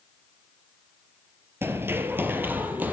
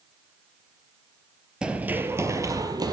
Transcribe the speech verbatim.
(no speech)